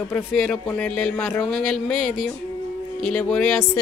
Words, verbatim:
Yo prefiero ponerle el marrón en el medio y le voy a hacer